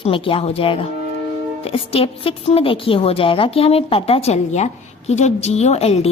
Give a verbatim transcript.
में क्या हो जाएगा, तो स्टेप सिक्स में देखिए हो जाएगा कि हमें पता चल गया कि जो जियो एल डी